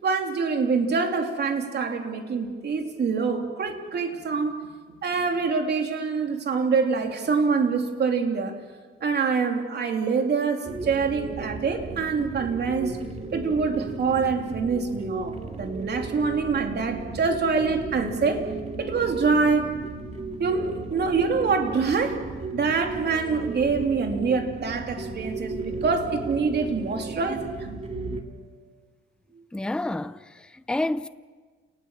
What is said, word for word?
Once during winter, the fan started making this low crick crick sound. Every rotation sounded like someone whispering there. And I am I lay there staring at it and convinced it would fall and finish me off. The next morning my dad just oiled it and said it was dry. You know you know what dry? That fan gave me a near that experiences because it needed moisturizer. Yeah. And